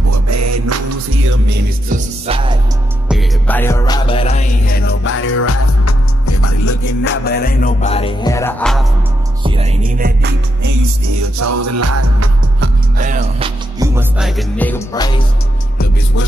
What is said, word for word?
Boy, bad news, he a menace to society. Everybody a ride, but I ain't had nobody ride for me. Everybody looking out, but ain't nobody had an eye for me. Shit ain't even that deep, and you still chose to lie to me. Damn, you must think a nigga brave. Little bitch